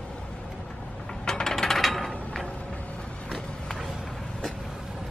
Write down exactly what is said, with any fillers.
(no speech)